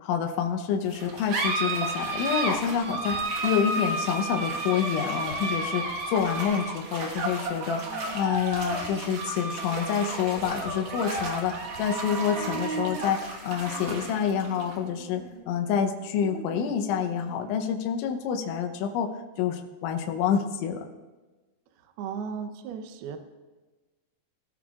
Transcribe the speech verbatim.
好的方式就是快速记录下来，因为我现在好像有一点小小的拖延哦，特别是做完梦之后就会觉得，哎呀，就是起床再说吧，就是坐起来了，在书桌前的时候再嗯、呃、写一下也好，或者是嗯、呃、再去回忆一下也好，但是真正做起来了之后，就完全忘记了。哦，确实。